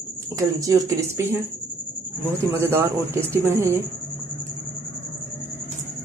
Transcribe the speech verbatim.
Crunchy और crispy है, बहुत ही मज़ेदार और टेस्टी बने हैं ये।